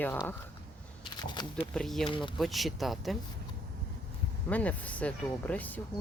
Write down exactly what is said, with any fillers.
Буде приємно почитати. У мене все добре сьогодні.